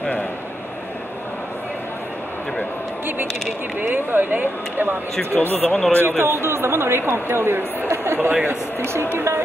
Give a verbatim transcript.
He. Gibi. Gibi gibi gibi böyle devam ediyoruz. Çift olduğu zaman orayı Çift alıyoruz. Çift olduğu zaman orayı komple alıyoruz. Kolay gelsin. Teşekkürler.